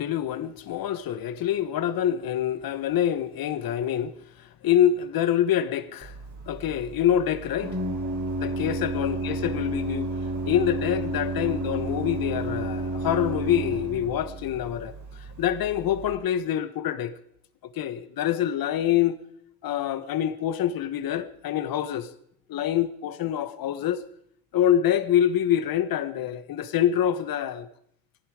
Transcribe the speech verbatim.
tell you one small story. Actually, what happened in uh, when I'm young, I mean, in there will be a deck. Okay, you know deck, right? The cassette one cassette will be in the deck. That time, the one movie they are uh, horror movie we watched in our uh, that time open place they will put a deck. Okay, there is a line. Um, I mean, portions will be there. I mean, houses line portion of houses. One deck will be we rent and uh, in the center of the